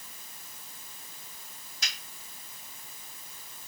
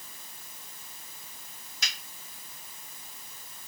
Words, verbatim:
(no speech)